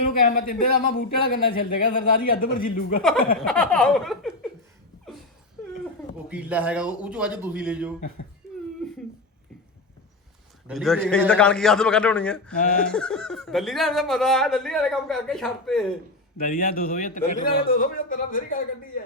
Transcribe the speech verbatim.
ਇਹਨੂੰ ਕਹਿ ਮੈਂ ਤਿੰਦੇ ਦਾ ਮੈਂ ਬੂਟੇ ਵਾਲਾ ਗੰਨਾ ਛਿਲ ਦੇਗਾ ਸਰਦਾਰ ਜੀ ਅੱਧ ਪਰ ਛਿੱਲੂਗਾ ਉਹ ਕੀਲਾ ਹੈਗਾ ਉਹ ਚੋਂ ਅੱਜ ਤੁਸੀਂ ਲੈ ਜਾਓ ਇਹਦਾ ਕਣ ਕੀ ਹੱਥ ਕੱਢ ਹੋਣੀ ਹੈ ਦੱਲੀ ਦਾ ਪਤਾ ਦੱਲੀ ਵਾਲੇ ਕੰਮ ਕਰਕੇ ਛੱਡਤੇ ਦੱਲੀਆਂ ਦੋ ਸੌ ਪਝੱਤਰ ਦੱਲੀ ਵਾਲੇ ਦੋ ਸੌ ਪਝੱਤਰ ਨਾਲ ਬਥੇਰੀ ਗੱਲ ਕੱਢੀ ਹੈ